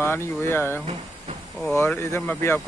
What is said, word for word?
पानी हुए आया हूँ और इधर मैं भी आपको